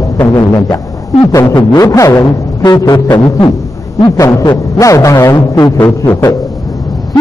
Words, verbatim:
圣经里面讲，一种是犹太人追求神迹，一种是外邦人追求智慧。